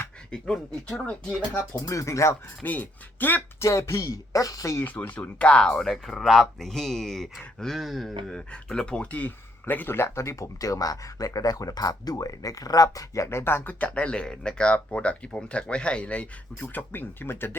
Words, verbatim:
อีกรุ่นอีกชื่อรุ่นอีกทีนะครับผมลืมอีกแล้วนี่จิ๊บ เจ พี เอส ซี ศูนย์ ศูนย์ เก้านะครับนี่เออเป็นลำโพงที่เล็กที่สุดแล้วตอนที่ผมเจอมาและก็ได้คุณภาพด้วยนะครับอยากได้บ้านก็จัดได้เลยนะครับโปรดักที่ผมแท็กไว้ให้ใน YouTube Shopping ที่มันจะ